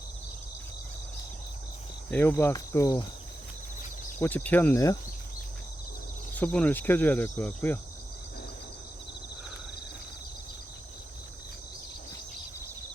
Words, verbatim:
애호박도 꽃이 피었네요. 수분을 시켜줘야 될 것 같고요.